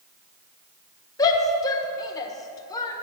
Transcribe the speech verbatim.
Mister Penis, turn